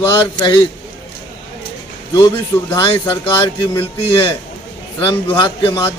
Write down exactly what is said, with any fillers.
परिवार सहित जो भी सुविधाएं सरकार की मिलती हैं श्रम विभाग के माध्यम